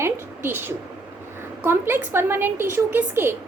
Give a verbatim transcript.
And tissue. Complex permanent tissue किसके?